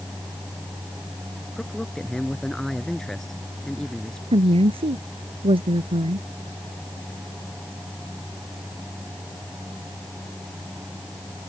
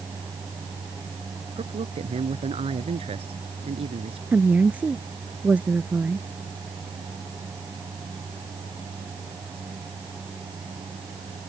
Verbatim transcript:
Brooke looked at him with an eye of interest and eagerness. "Come here and see," was the reply.